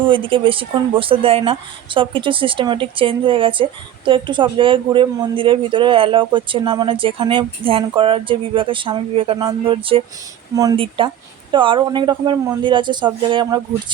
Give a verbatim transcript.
ওইদিকে বেশিক্ষণ বসতে দেয় না, সব কিছু সিস্টেমেটিক চেঞ্জ হয়ে গেছে। তো একটু সব জায়গায় ঘুরে মন্দিরের ভিতরে অ্যালাউ করছে না, মানে যেখানে ধ্যান করার যে বিবেকের স্বামী বিবেকানন্দর যে মন্দিরটা, তো আরও অনেক রকমের মন্দির আছে, সব জায়গায় আমরা ঘুরছি।